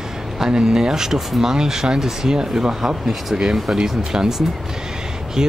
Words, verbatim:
Einen Nährstoffmangel scheint es hier überhaupt nicht zu geben bei diesen Pflanzen. Hier